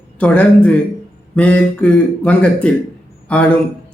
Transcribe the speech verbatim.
தொடர்ந்து மேற்கு வங்கத்தில் ஆளும்